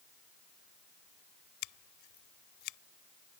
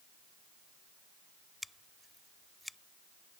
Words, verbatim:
(no speech)